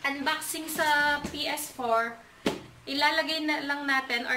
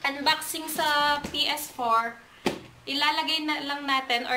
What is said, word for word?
unboxing sa P S four, ilalagay na lang natin or